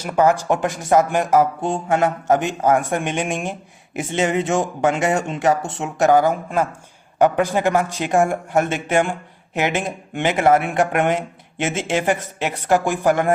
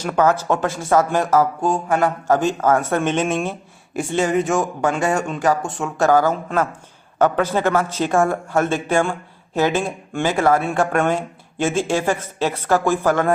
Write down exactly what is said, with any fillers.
प्रश्न पाँच और प्रश्न सात में आपको है ना अभी आंसर मिले नहीं है, इसलिए अभी जो बन गए हैं उनके आपको सोल्व करा रहा हूँ है ना। अब प्रश्न क्रमांक छः का हल, हल देखते हैं हम। हेडिंग मैकलॉरिन का प्रमेय, यदि एफ एक्स एक्स का कोई फलन है